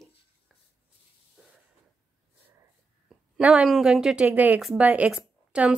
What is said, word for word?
Now I am going to take the x by x terms